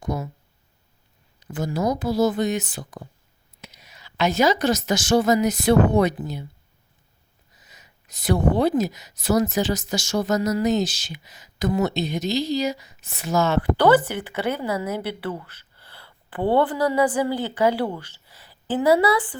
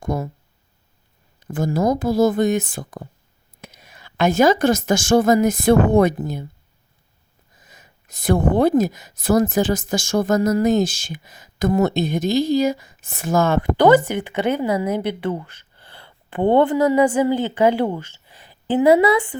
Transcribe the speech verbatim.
Воно було високо. А як розташоване сьогодні? Сьогодні сонце розташовано нижче, тому і гріє слабко. Хтось відкрив на небі душ, повно на землі калюж, і на нас